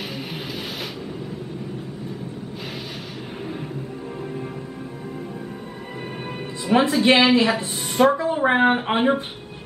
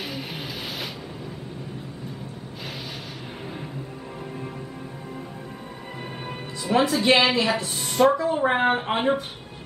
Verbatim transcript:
So once again, you have to circle around on your